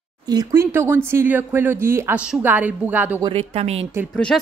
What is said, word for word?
Il quinto consiglio è quello di asciugare il bucato correttamente. Il processo